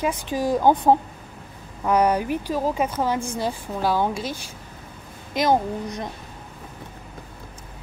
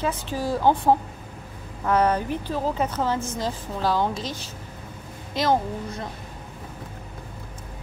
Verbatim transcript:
Casque enfant à huit euros quatre-vingt-dix-neuf. On l'a en gris et en rouge.